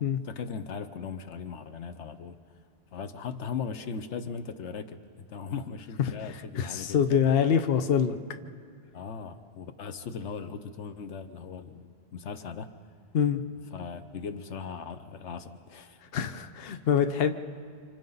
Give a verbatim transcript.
مم. الدكاتره انت عارف كلهم شغالين مهرجانات على طول. فخلاص حتى هم ماشيين، مش لازم انت تبقى راكب، انت هم ماشيين تلاقي الصوت بيبقى عالي الصوت جدا. عالي فواصل لك. اه وبقى الصوت اللي هو الاوتو تون ده اللي هو المسلسع ده، مم. فبيجيب بصراحه ع- العصب. ما بتحب